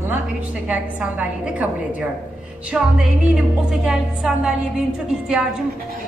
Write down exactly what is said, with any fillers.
bir üç tekerlekli sandalyeyi de kabul ediyorum. Şu anda eminim o tekerlekli sandalyeye benim çok ihtiyacım